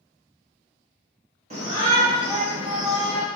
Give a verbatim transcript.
(no speech)